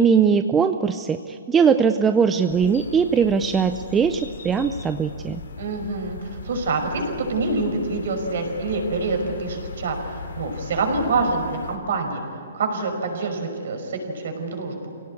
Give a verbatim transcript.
Мини-конкурсы делают разговор живыми и превращают встречу в прям событие. Мгм. Слушай, а вот если кто-то не любит видеосвязь или редко пишет в чат, но все равно важен для компании, как же поддерживать э, с этим человеком дружбу?